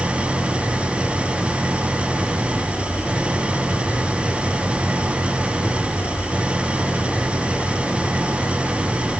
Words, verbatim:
(no speech)